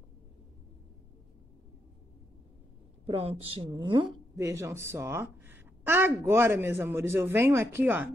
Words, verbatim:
Prontinho, vejam só. Agora, meus amores, eu venho aqui, ó,